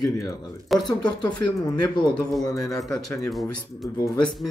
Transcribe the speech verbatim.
Geniálna vec. Tvorcom tohto filmu nebolo dovolené natáčanie vo, vo vesmíre